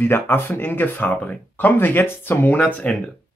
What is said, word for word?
wieder Affen in Gefahr bringen. Kommen wir jetzt zum Monatsende.